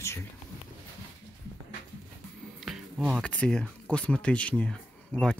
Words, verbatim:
В акції косметичні ватні